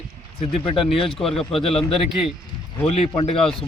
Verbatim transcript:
సిద్దిపేట నియోజకవర్గ ప్రజలందరికీ హోలీ పండుగ